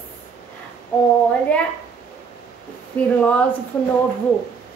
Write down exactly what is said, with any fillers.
Olha, filósofo novo.